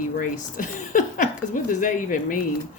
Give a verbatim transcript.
erased. Because what does that even mean?